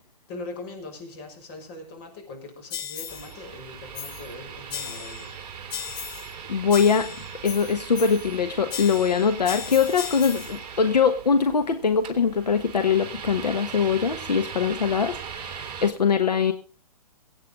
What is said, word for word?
Te lo recomiendo, sí, si haces salsa de tomate, cualquier cosa que lleve tomate, el bicarbonato es muy Voy a, eso es súper útil, de hecho, lo voy a anotar. ¿Qué otras cosas? Yo, un truco que tengo, por ejemplo, para quitarle lo picante a la cebolla, si es para ensaladas, es ponerla en